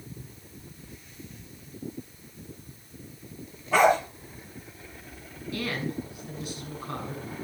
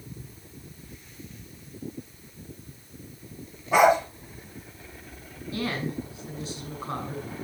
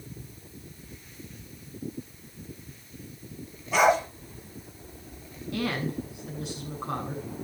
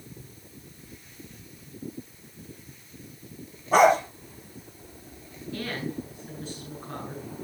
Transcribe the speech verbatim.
And, so this is recorded.